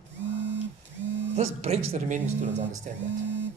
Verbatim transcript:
This breaks the remaining students understand that.